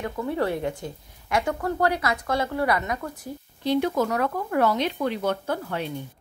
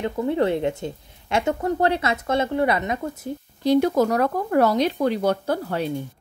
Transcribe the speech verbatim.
এরকমই রয়ে গেছে। এতক্ষণ পরে কাঁচকলাগুলো রান্না করছি, কিন্তু কোনো রকম রঙের পরিবর্তন হয়নি।